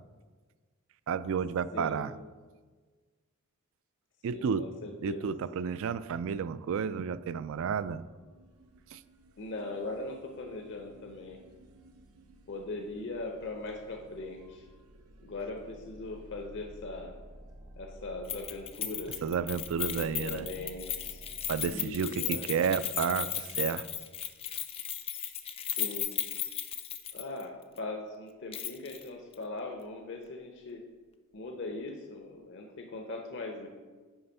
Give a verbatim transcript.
a ver onde vai parar. E Com tu? E tu, certeza. tá planejando família, alguma coisa? Ou já tem namorada? Não, agora eu não tô planejando também. Poderia para mais pra frente. Agora eu preciso fazer essa, essas aventuras Essas aventuras aí, né? diferentes. Pra decidir o que que É, quer, pá, certo. sim. Ah, faz um tempinho que a gente não se falava. Vamos ver se a gente muda isso. Entra em contato mais